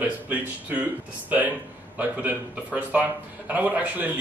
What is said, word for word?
place bleach to the stain like we did the first time, and I would actually